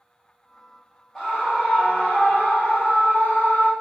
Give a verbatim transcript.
(no speech)